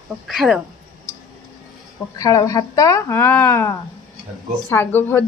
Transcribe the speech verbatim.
ପଖାଳ ପଖାଳ ଭାତ ହଁ ଶାଗ ଭଜା